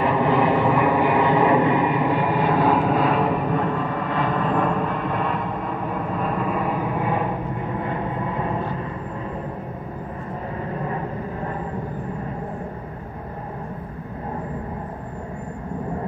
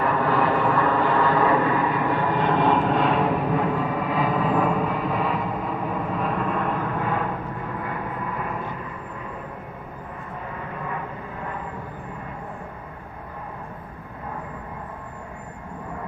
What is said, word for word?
(no speech)